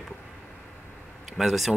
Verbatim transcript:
Mas vai ser um